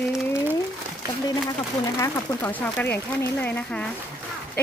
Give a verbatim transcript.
ตบมือนะคะขอบคุณนะคะขอบคุณของชาวกะเหรี่ยงแค่นี้เลยนะคะ